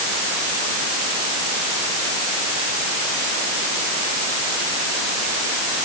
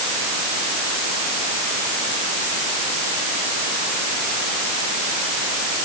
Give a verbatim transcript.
(no speech)